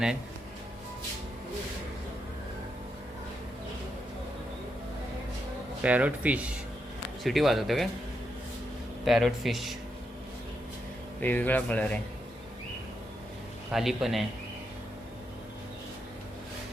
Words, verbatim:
này parrot fish city वाजवतो काय parrot fish वेगवेगळा कलर आहे खाली पण आहे